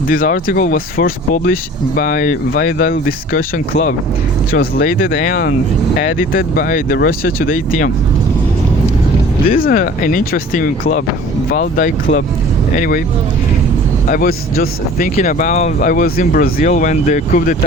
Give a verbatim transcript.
This article was first published by Vidal Discussion Club, translated and edited by the Russia Today team. This is a, an interesting club, Valdai Club. Anyway, I was just thinking about, I was in Brazil when the coup d'etat